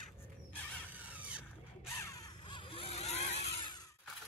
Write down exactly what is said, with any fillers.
(no speech)